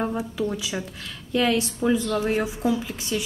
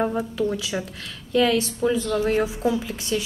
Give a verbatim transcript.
кровоточат. Я использовала ее в комплексе